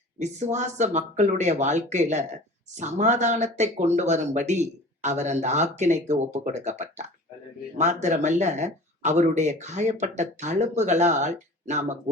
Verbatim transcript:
விசுவாச மக்களுடைய வாழ்க்கையில சமாதானத்தை கொண்டு வரும்படி அவர் அந்த ஆக்கினைக்கு ஒப்பு கொடுக்கப்பட்டார். மாத்திரமல்ல, அவருடைய காயப்பட்ட தழும்புகளால் நாம